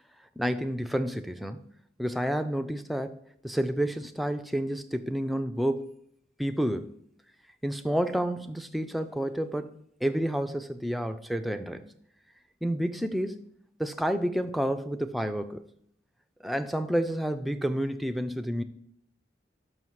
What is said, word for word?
night in different cities, you know, because I have noticed that the celebration style changes depending on where people live. In small towns, the streets are quieter, but every house has a diya outside the entrance. In big cities, the sky became colorful with the fireworks, and some places have big community events with the